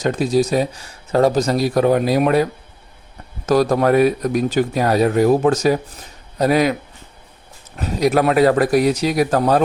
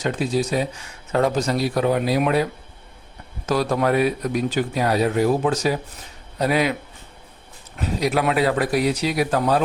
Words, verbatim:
પાછળથી જે છે શાળા પસંદગી કરવા નહીં મળે તો તમારે બિનચૂક ત્યાં હાજર રહેવું પડશે. અને એટલા માટે જ આપણે કહીએ છીએ કે તમારું